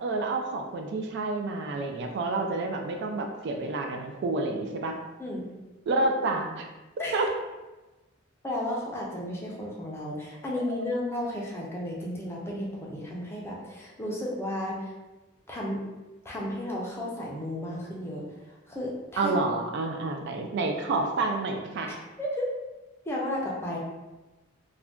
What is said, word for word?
เออแล้วเอาของคนที่ใช่มาอะไรอย่างเงี้ยเพราะเราจะได้แบบไม่ต้องแบบเสียเวลากันทั้งคู่อะไรอย่างงี้ใช่ปะอืมเลิกจ้ะแปลว่าเขาอาจจะไม่ใช่คนของเรา อันนี้มีเรื่องเล่าคล้ายๆกันเลยจริงๆแล้วเป็นเหตุผลที่ทำให้แบบรู้สึกว่าทำทำให้เราเข้าสายมูมากขึ้นเยอะคือถ้าเอาเหรออ่าอ่าไหนไหนขอฟังหน่อยค่ะย้อนเวลากลับไป